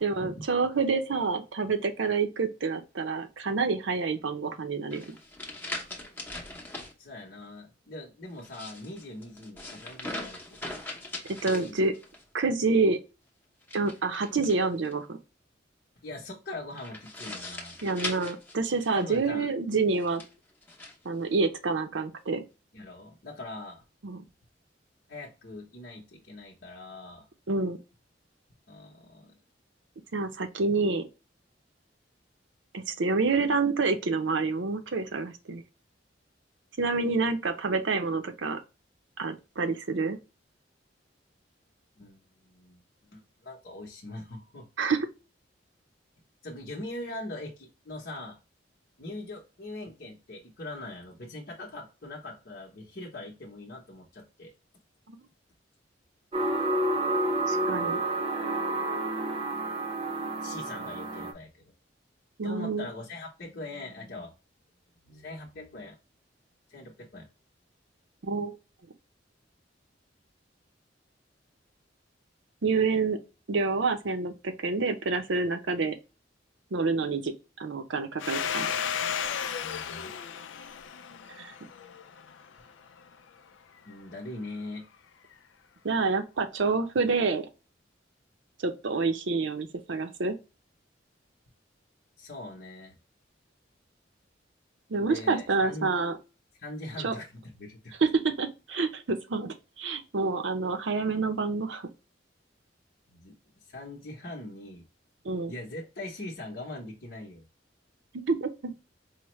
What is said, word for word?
でも、調布でさ、食べてから行くってなったら、かなり早い晩ご飯になるよ。そうやな。で、でもさ、にじゅうにじにえっと、くじ、あ、はちじよんじゅうごふん。いや、そっからご飯もきついよな。やんな。私さ、じゅうじにはあの家着かなあかんくて。やろだから、うん、早くいないといけないから。うん。じゃあ先に、え、ちょっと読売ランド駅の周りもうちょい探してみる。ちなみになんか食べたいものとかあったりする？うん、なんか美味しいもの。ちょっと読売ランド駅のさ、入場、入園券っていくらなんやろ？別に高くなかったら昼から行ってもいいなって思っちゃって。確かに。C さんが言ってるからやけど。と思ったらごせんはっぴゃくえん、あ、じゃあ、せんはっぴゃくえん、せんろっぴゃくえん。お入園料はせんろっぴゃくえんで、プラス中で乗るのにじあのお金かかるか。うん、だるいね。じゃあ、やっぱ調布で、ちょっと美味しいお店探す？そうね。でもしかしたらさ、さんじはんとかに食べるってこと。そうだ。もうあの早めの晩ご飯。さんじはんに、うん、いや絶対 C さん我慢できないよ。